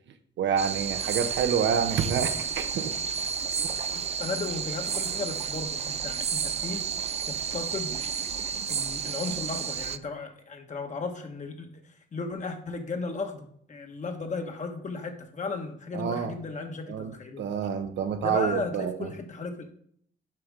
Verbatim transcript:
ويعني حاجات حلوه يعني هناك. فنادق المنتجات وكل حاجه، بس برضه انت انت في مفتقد العنصر الاخضر. يعني انت يعني انت لو ما تعرفش ان ال- لون اهل الجنه الاخضر، الاخضر ده هيبقى حواليك في كل حته، ففعلا الحاجه دي مريحه اه، جدا للعين بشكل انت انت متخيلوش. انت ده بقى متعود هتلاقيه في كل بقى. حته حواليك،